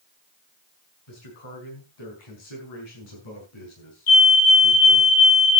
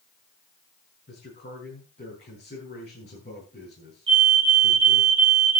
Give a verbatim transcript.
Mister Cargan, there are considerations above business. His voice...